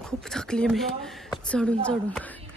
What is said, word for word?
खूप थकली मी चढून चढून.